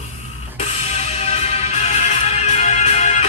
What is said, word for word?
(no speech)